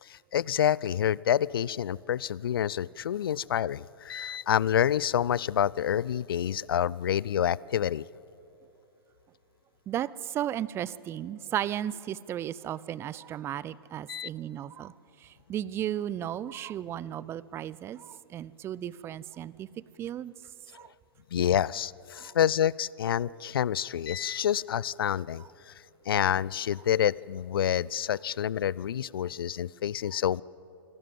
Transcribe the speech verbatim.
Exactly, her dedication and perseverance are truly inspiring. I'm learning so much about the early days of radioactivity. That's so interesting. Science history is often as dramatic as any novel. Did you know she won Nobel Prizes in two different scientific fields? Yes, physics and chemistry. It's just astounding. And she did it with such limited resources and facing so